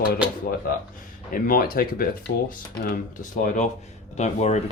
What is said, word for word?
slide off like that. It might take a bit of force um, to slide off, but don't worry,